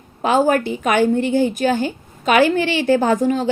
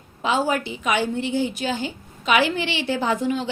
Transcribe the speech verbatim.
पाव वाटी काळी मिरी घ्यायची आहे. काळी मिरी इथे भाजून वगैरे